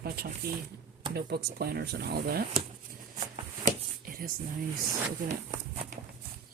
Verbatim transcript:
my chunky notebooks, planners, and all that. It is nice. Look at it.